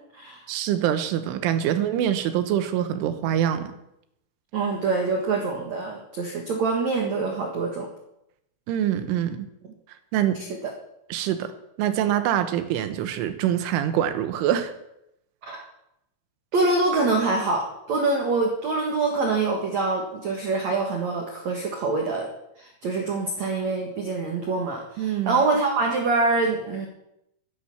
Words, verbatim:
是的，是的，感觉他们面食都做出了很多花样呢。嗯，对，就各种的，就是就光面都有好多种。嗯嗯，那你是的。是的，那加拿大这边就是中餐馆如何？多伦多可能还好，多伦我多伦多可能有比较，就是还有很多合适口味的，就是中餐，因为毕竟人多嘛。然嗯后渥太华这边儿，嗯。